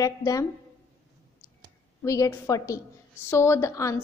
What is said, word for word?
Subtract them, we get forty. So the answer